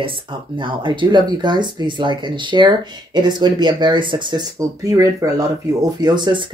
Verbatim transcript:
this up now. I do love you guys. Please like and share. It is going to be a very successful period for a lot of you Ophiuchus